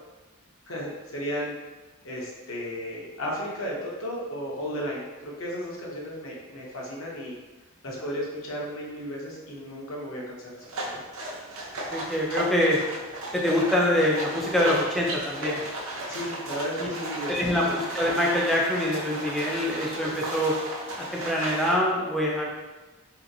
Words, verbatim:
serían este, África de Toto o All the Line. Creo que esas dos canciones me, me fascinan y las podría escuchar una y mil veces y nunca me voy a cansar de escuchar. Creo que, que te gusta de la música de los ochenta también. Sí, la verdad sí, sí, sí. Es la música de Michael Jackson y de Luis Miguel, eso empezó a temprana edad, pues